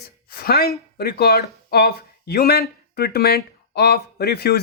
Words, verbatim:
fine record of human treatment of refugees.